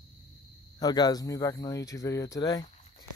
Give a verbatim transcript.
Hello guys, me back in another YouTube video today.